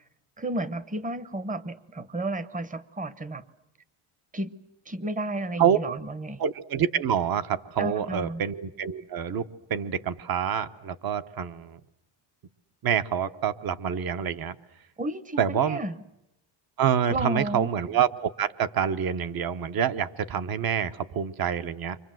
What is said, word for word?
คือเหมือนแบบที่บ้านเขาแบบ เนี่ย แบบเขาเรียกว่าอะไร คอยซัปพอร์ตจนแบบ คิด คิดไม่ได้ อะไรเขอา งี้เหรอ หรือว่าไง? คน คนที่เป็นหมออะครับ เขเา เออ เอ่อ เป็น เป็น เอ่อ ลูก เป็นเด็กกำพร้า แล้วก็ทาง แม่เขาอะก็รับมาเลี้ยง อะไรเงี้ย อุ๊ย จริแงต่วเปล่า่า เนี่ย? เอ่อ เหรอ? ทำให้เขาเหมือนว่าโฟกัสกับการเรียนอย่างเดียว เหมือนจะ อยากจะทำให้แม่เขาภูมิใจ อะไรเงี้ย